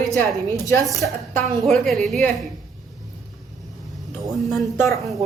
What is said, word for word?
आधी मी जस्ट आत्ता आंघोळ केलेली आहे. दोन नंतर आंघोळ